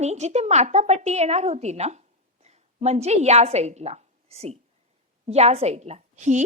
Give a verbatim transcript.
जिथे माता पट्टी येणार होती ना, म्हणजे या साईडला, सी या साईडला ही